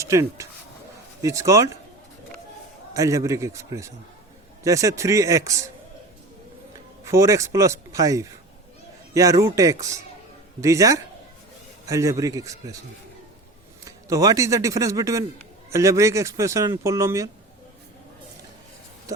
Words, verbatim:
constant is called algebraic expression. जैसे three x, four x plus five या root x, these are algebraic expression. So what is the difference between algebraic expression and polynomial?